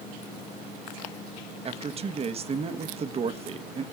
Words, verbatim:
After two days, they met with the Dorothy, an